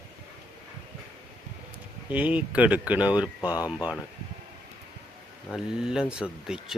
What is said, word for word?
ഈ കിടക്കണ ഒരു പാമ്പാണ്. നല്ല ശ്രദ്ധിച്ച്